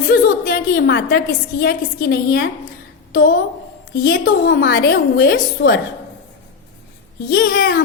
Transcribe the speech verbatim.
Confuse होते हैं कि ये मात्रा किसकी है किसकी नहीं है। तो ये तो हमारे हुए स्वर, ये है